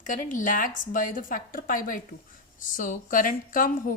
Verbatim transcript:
Current lags by the factor pi by two. So current कम हो